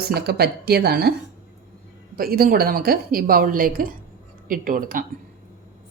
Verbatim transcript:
ിനൊക്കെ പറ്റിയതാണ്. അപ്പോൾ ഇതും കൂടെ നമുക്ക് ഈ ബൗളിലേക്ക് ഇട്ട് കൊടുക്കാം.